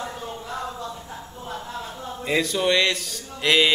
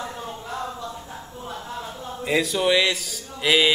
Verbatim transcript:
Eso es... Eh,